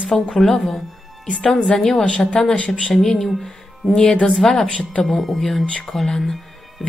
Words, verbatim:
swą królową i stąd z anioła szatana się przemienił, nie dozwala przed Tobą ugiąć kolan.